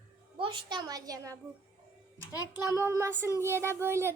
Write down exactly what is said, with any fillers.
Boş damacana bu. Reklam olmasın diye de böyle